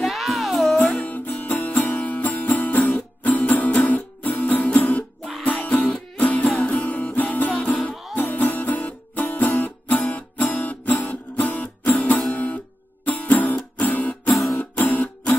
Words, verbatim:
(no speech)